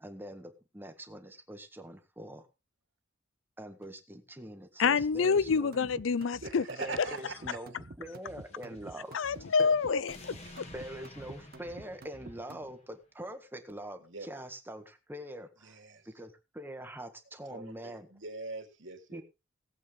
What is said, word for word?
And then the next one is First John four and verse eighteen. It says, I knew you no, were going to do my scripture. There is no fear in love. I knew it. There is no fear in love, but perfect love yes. casts out fear. Yes. Because fear hath torment. Yes, yes, yes.